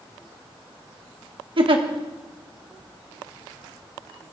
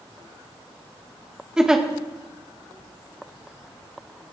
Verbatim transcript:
(no speech)